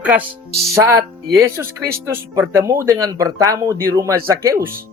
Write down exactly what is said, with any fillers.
Saat Yesus Kristus bertemu dengan bertamu di rumah Zakheus,